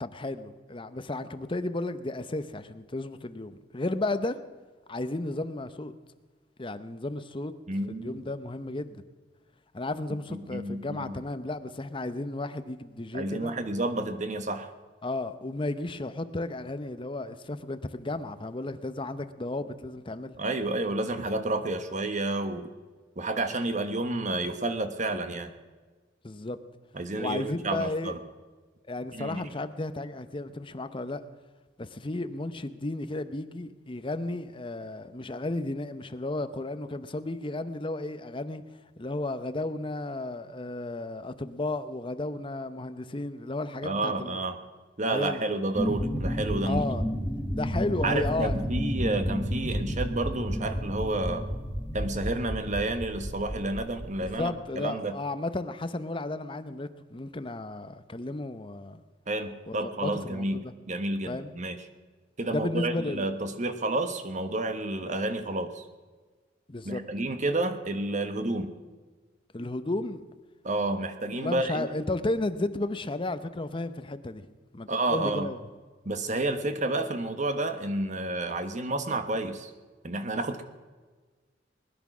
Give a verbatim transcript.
طب حلو، لا بس العنكبوتية دي بقول لك دي اساسي عشان تظبط اليوم. غير بقى ده عايزين نظام صوت، يعني نظام الصوت في اليوم ده مهم جدا. انا عارف نظام الصوت في الجامعة تمام، لا بس احنا عايزين واحد يجيب دي جي عايزين كده. واحد يظبط الدنيا صح. اه وما يجيش يحط لك اغاني اللي هو اسفاف وكده، انت في الجامعة، فانا بقول لك لازم عندك ضوابط لازم تعملها. ايوه ايوه، لازم حاجات راقية شوية و... وحاجة عشان يبقى اليوم يفلت فعلا يعني. بالظبط. عايزين اليوم وعايزين يمشي على بقى المسطرة. ايه، يعني صراحة مش عارف دي هتعج- هت- هتمشي معاك ولا لا، بس في منشد ديني كده بيجي يغني، آه مش اغاني دينية، مش اللي هو قرآن وكده، بس هو بيجي يغني اللي هو ايه، اغاني اللي هو غدونا آه اطباء وغدونا مهندسين، اللي هو الحاجات بتاعت اه ال- اه، لا اللي لا، هي. حلو ده، ضروري ده، حلو ده. اه ده حلو هي عارف كان اه. في كان في انشاد برضو، مش عارف اللي هو كم سهرنا من ليالي للصباح لا ندم لا ننم بالظبط. الكلام لا آه، ده. عامة حسن مولع ده انا معايا نمرته، ممكن اكلمه آه، حلو، طب واظبطه خلاص، في الموضوع ده. جميل جميل جدا، فاهم. ماشي. كده ده موضوع بالنسبة لل التصوير خلاص، وموضوع الأغاني خلاص. بالظبط. محتاجين كده ال- الهدوم. الهدوم. اه، محتاجين والله بقى مش عارف، ايه. انت قلت لي انك نزلت باب الشعريه على فكره، وفاهم في الحته دي، ما تقول لي اه كده. اه، بس هي الفكرة بقى في الموضوع ده ان آه، عايزين مصنع كويس، ان احنا هناخد